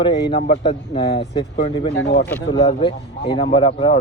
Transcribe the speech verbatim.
এই নাম্বারটা সেভ করে নেবেন, ইমো হোয়াটসঅ্যাপ চলে আসবে, এই নাম্বারে আপনারা